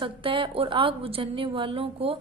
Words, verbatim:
सकता है और आग बुझाने वालों को